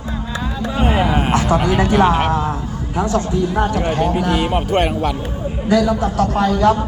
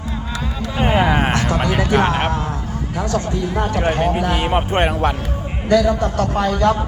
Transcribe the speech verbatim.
ตอนนี้นักกีฬาทั้งสองทีมน่าจะพร้อมแล้วพิธีมอบถ้วยรางวัลในลำดับต่อไปครับ